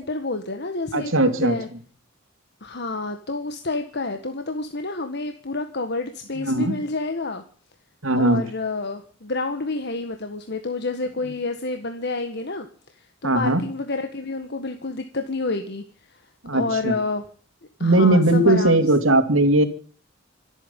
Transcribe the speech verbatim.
Centre बोलते हैं ना, जैसे एक अच्छा होते अच्छा हैं। अच्छा। हाँ, तो उस टाइप का है, तो मतलब उसमें ना हमें पूरा कवर्ड स्पेस भी हाँ मिल जाएगा, हाँ और हाँ ग्राउंड भी है ही मतलब उसमें, तो जैसे कोई ऐसे बंदे आएंगे ना, तो हाँ हाँ। पार्किंग वगैरह की भी उनको बिल्कुल दिक्कत नहीं होएगी। और अच्छा। अ, नहीं हाँ, नहीं, सब बिल्कुल आराम सही से। सोचा आपने ये।